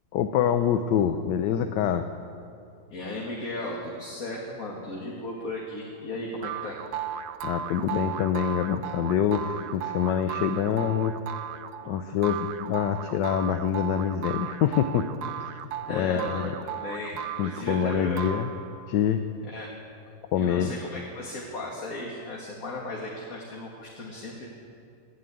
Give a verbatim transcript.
Opa, Augusto, beleza, cara? E aí, Miguel, tudo certo, mano? Tudo de boa por aqui. E aí, como é que tá? Ah, tudo bem também, graças a Deus. Fim de semana aí chegando, tô ansioso pra tirar a barriga da miséria. É, mano, eu também. Fim de Dia semana é pra. dia de É, eu não sei comer. como é que você passa aí, final de semana, mas aqui nós temos o costume sempre.